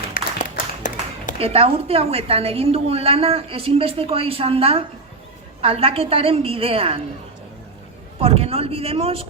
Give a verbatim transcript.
Eta urte hauetan egin dugun lana ezinbestekoa izan da aldaketaren bidean. Porque no olvidemos